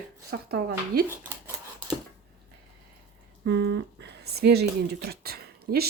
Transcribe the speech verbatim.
сақталған ет свежий күйінде тұрады. Еш